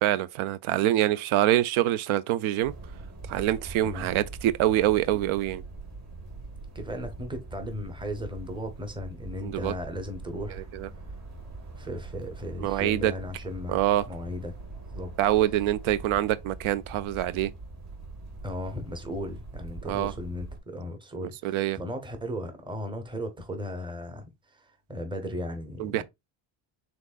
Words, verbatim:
فعلا فعلا اتعلمت يعني في شهرين الشغل اللي اشتغلتهم في الجيم، اتعلمت فيهم حاجات كتير قوي قوي قوي قوي يعني. كفايه انك ممكن تتعلم حاجه زي الانضباط مثلا، ان انت انضباط لازم تروح كده كده. في في في الجيم يعني مواعيدك. عشان مع- اه. مواعيدك. بالظبط. تعود ان انت يكون عندك مكان تحافظ عليه. اه مسؤول، يعني انت اه. تقصد ان انت تبقى مسؤول. مسؤولية. فنقط حلوة، اه نقط حلوة بتاخدها آه، بدري يعني.